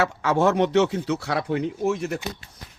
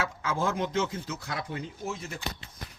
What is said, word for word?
আবহাওয়ার মধ্যেও কিন্তু খারাপ হয়নি। ওই যে দেখুন